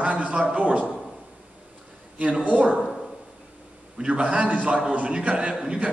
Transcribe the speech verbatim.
behind these locked doors, in order, when you're behind these locked doors, when you got when you got